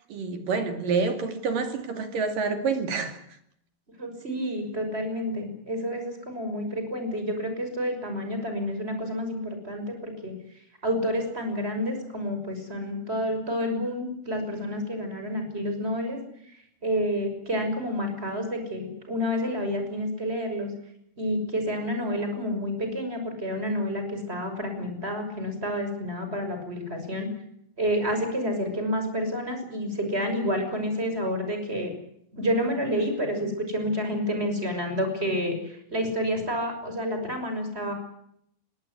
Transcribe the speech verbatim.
Y bueno, lee un poquito más y capaz te vas a dar cuenta. Sí, totalmente. Eso, eso es como muy frecuente. Y yo creo que esto del tamaño también es una cosa más importante porque autores tan grandes como pues son todo, el- todo el boom, las personas que ganaron aquí los Nobeles, eh, quedan como marcados de que una vez en la vida tienes que leerlos y que sea una novela como muy pequeña porque era una novela que estaba fragmentada, que no estaba destinada para la publicación, eh, hace que se acerquen más personas y se quedan igual con ese sabor de que yo no me lo leí, pero sí escuché mucha gente mencionando que la historia estaba, o sea, la trama no estaba